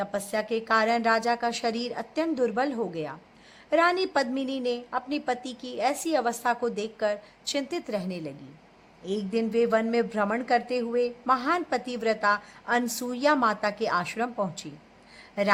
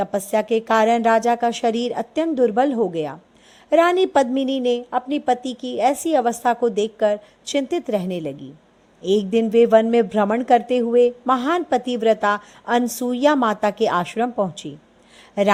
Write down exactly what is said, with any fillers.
तपस्या के कारण राजा का शरीर अत्यंत दुर्बल हो गया। रानी पद्मिनी ने अपनी पति की ऐसी अवस्था को देखकर चिंतित रहने लगी। एक दिन वे वन में भ्रमण करते हुए महान पतिव्रता अनसुईया माता के आश्रम पहुंची।